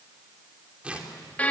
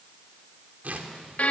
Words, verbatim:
(no speech)